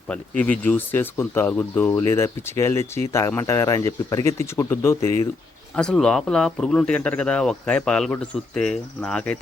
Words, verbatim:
చెప్పాలి. ఇవి జ్యూస్ చేసుకుని తాగుద్దో లేదా పిచ్చికాయలు తెచ్చి తాగమంటారా అని చెప్పి పరిగెత్తించుకుంటుందో తెలియదు. అసలు లోపల పురుగులు ఉంటాయి అంటారు కదా, ఒక్క కాయ పగలగొట్టి చూస్తే నాకైతే